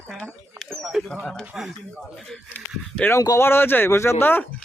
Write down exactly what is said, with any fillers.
এরকম কভার হয়েছে বসিরহাট দা?